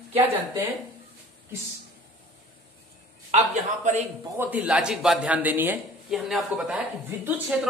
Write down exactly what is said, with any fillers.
क्या जानते हैं कि अब यहां पर एक बहुत ही लॉजिक बात ध्यान देनी है कि हमने आपको बताया कि विद्युत क्षेत्र